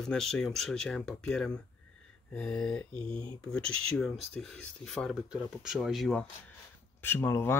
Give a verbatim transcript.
wewnętrznej ją przeleciałem papierem i wyczyściłem z, tych, z tej farby, która poprzełaziła przy malowaniu.